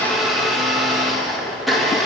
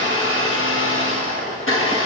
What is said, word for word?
(no speech)